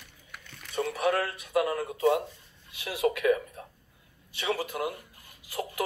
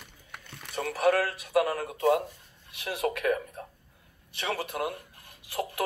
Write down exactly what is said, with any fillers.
전파를 차단하는 것 또한 신속해야 합니다. 지금부터는 속도